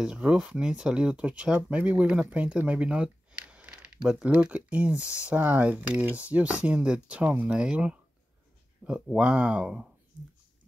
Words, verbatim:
This roof needs a little touch up. Maybe we're gonna paint it, maybe not. But look inside this. You've seen the thumbnail. Uh, wow.